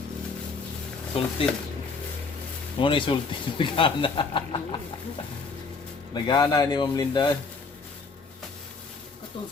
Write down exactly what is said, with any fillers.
Sultid. Muna yung sultid. Nagana. Nagana ni Ma'am Linda.